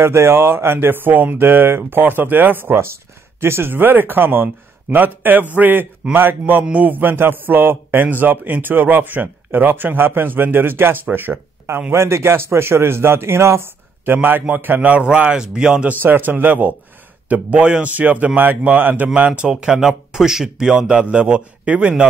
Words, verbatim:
There they are, and they form the part of the earth crust. This is very common. Not every magma movement and flow ends up into eruption. Eruption happens when there is gas pressure. And when the gas pressure is not enough, the magma cannot rise beyond a certain level. The buoyancy of the magma and the mantle cannot push it beyond that level, even not